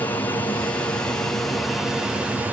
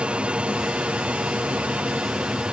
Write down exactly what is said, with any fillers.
(no speech)